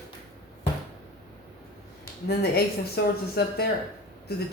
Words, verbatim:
And then the Ace of Swords is up there through the